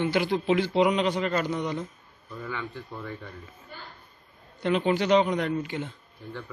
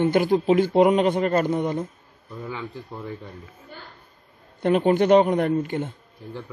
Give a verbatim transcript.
नंतर तू पोलीस पोरांना कसं काय काढण्यात आलं? पोरांना आमचेच पोरही काढले. त्यांना कोणत्या दवाखान्यात ऍडमिट केलं? त्यांचा